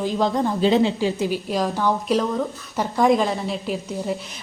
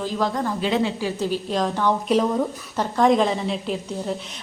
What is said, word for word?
ಇವಾಗ ನಾವು ಗಿಡ ನೆಟ್ಟಿರ್ತೀವಿ, ನಾವು ಕೆಲವರು ತರಕಾರಿಗಳನ್ನು ನೆಟ್ಟಿರ್ತಾರೆ,